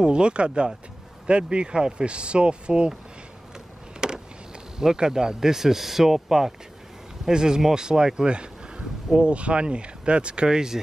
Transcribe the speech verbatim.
Oh, look at that. That beehive is so full. Look at that. This is so packed. This is most likely all honey. That's crazy.